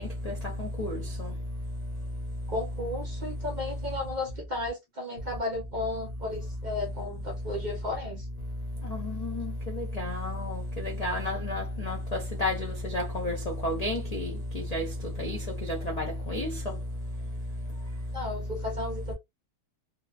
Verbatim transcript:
Tem que prestar concurso. Concurso, e também tem alguns hospitais que também trabalham com, é, com patologia forense. Ah, que legal, que legal. Na, na, na tua cidade você já conversou com alguém que, que já estuda isso ou que já trabalha com isso? Não, eu fui fazer uma visita